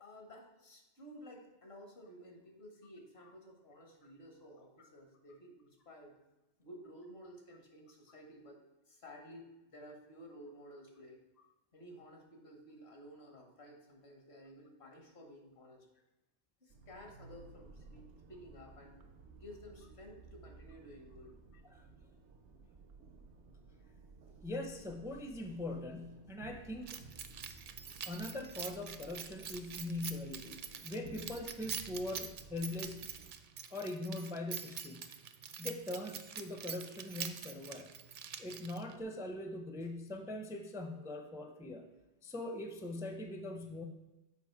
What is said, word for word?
Uh, that's true. Like, and also when people see examples of honest leaders or officers, they feel inspired. Good role models can change society, but sadly, there are fewer role models today. Many honest people feel alone or afraid. Sometimes they are even punished for being honest. This scares others from speak, speaking up and gives them strength to continue doing good. Yes, support is important, and I think another cause of corruption is inequality. When people feel poor, helpless, or ignored by the system, they turn to the corruption when survive. It's not just always the greed, sometimes it's a hunger for fear. So if society becomes more